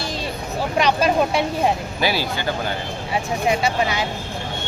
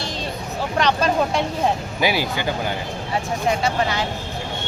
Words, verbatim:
Proper hotel ही है? नहीं नहीं, सेटअप बना रहे हैं। अच्छा, सेटअप बना रहे हैं।